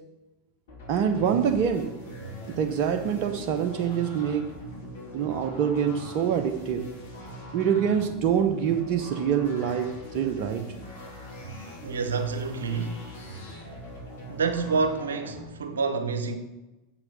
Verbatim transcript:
and won the game. The excitement of sudden changes make you know outdoor games so addictive. Video games don't give this real life thrill, right? Yes, absolutely. That's what makes football amazing.